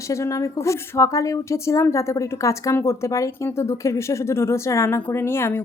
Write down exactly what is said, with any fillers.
সেজন্য আমি খুব সকালে উঠেছিলাম যাতে করে একটু কাজকাম করতে পারি, কিন্তু দুঃখের বিষয় শুধু নুডলসটা রান্না করে নিয়ে আমি